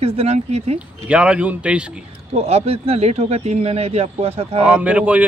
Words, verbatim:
किस दिनांक की थी? ग्यारह जून तेईस की। तो आप इतना लेट हो गए तीन महीने, यदि आपको ऐसा था? आ, तो... मेरे को